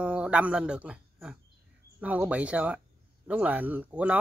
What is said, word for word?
đâm lên được nè, nó không có bị sao á, đúng là của nó